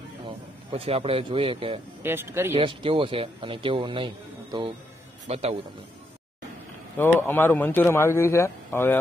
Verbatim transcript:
પછી આપણે જોઈએ કે ટેસ્ટ કરીએ ટેસ્ટ કેવો છે અને કેવો નહીં, તો બતાવું તમને. તો અમારું મંચુરિયમ આવી ગયું છે. હવે